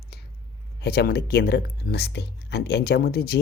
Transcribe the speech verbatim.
ह्याच्यामध्ये केंद्रक नसते आणि यांच्यामध्ये जे